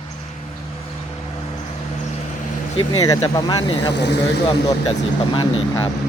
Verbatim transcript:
คลิปนี้ก็จะประมาณนี้ครับผมโดยรวมรถกับสีประมาณนี้ครับ